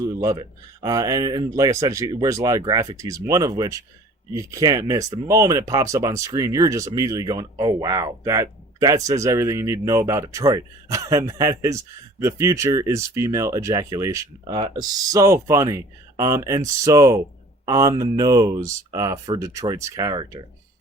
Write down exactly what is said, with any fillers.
love it. Uh, and, and like I said, she wears a lot of graphic tees, one of which you can't miss. The moment it pops up on screen, you're just immediately going, oh, wow, that that says everything you need to know about Detroit. And that is, the future is female ejaculation. Uh, so funny um, and so on the nose uh, for Detroit's character.